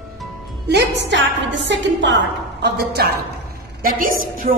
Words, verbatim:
Let's start with the second part of the type, that is pronoun.